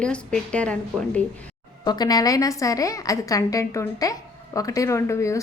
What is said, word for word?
videos పెట్టారనుకోండి, ఒక నెల అయినా సరే అది కంటెంట్ ఉంటే ఒకటి రెండు వ్యూస్